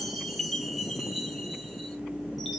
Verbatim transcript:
(no speech)